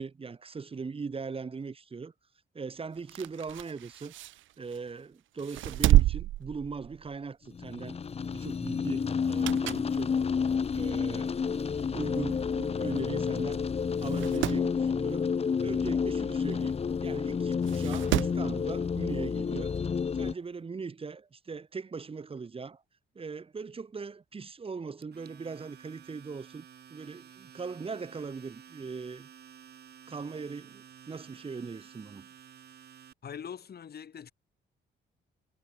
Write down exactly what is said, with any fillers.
yani kısa süremi iyi değerlendirmek istiyorum. E, sen de iki yıldır Almanya'dasın. E, dolayısıyla benim için bulunmaz bir kaynaksın. Senden e, öneriyi senden alabileceğimi düşünüyorum. Öncelikle şunu söyleyeyim. Yani ilk uçağım İstanbul'dan Münih'e gidiyor. Sence böyle Münih'te işte tek başıma kalacağım. E, böyle çok da pis olmasın. Böyle biraz hani kaliteli de olsun. Böyle kal nerede kalabilirim? E, kalma yeri nasıl bir şey önerirsin bana? Hayırlı olsun öncelikle.